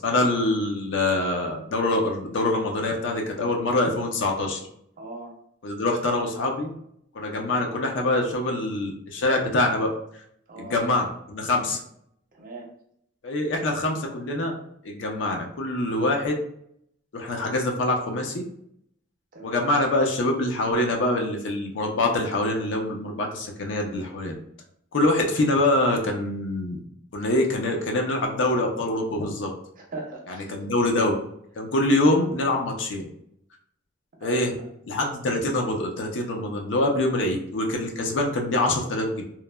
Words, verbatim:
انا الدوره الدوره الرمضانيه بتاعتي كانت اول مره ألفين وتسعتاشر. اه. كنت رحت انا واصحابي، كنا جمعنا، كنا احنا بقى شباب ال- الشارع بتاعنا بقى، اه. اتجمعنا كنا خمسه. تمام. فايه احنا الخمسه كلنا اتجمعنا، كل واحد رحنا حجزنا في ملعب خماسي، تمام. وجمعنا بقى الشباب اللي حوالينا بقى، اللي في المربعات اللي حوالينا، اللي هو المربعات السكنيه اللي حوالينا. كل واحد فينا بقى كان، كنا ايه كنا كنا بنلعب دوري ابطال اوروبا بالظبط. يعني كان دوري دوري، كان كل يوم نلعب ماتشين. ايوه، ايه فاهم. لحد تلاتين رمضان، تلاتين رمضان اللي هو قبل يوم العيد، وكان الكسبان كان ليه عشرة آلاف جنيه.